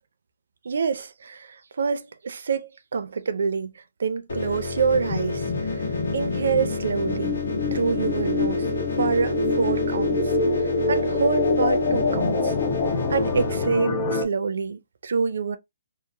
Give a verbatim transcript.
Yes, first sit comfortably, then close your eyes. Inhale slowly through your nose for four counts and hold for two counts and exhale slowly through your